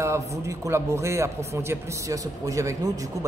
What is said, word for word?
a voulu collaborer, approfondir plus sur ce projet avec nous. Du coup,